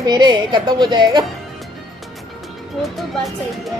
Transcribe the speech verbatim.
मेरे खत्म हो जाएगा। वो तो बात सही है।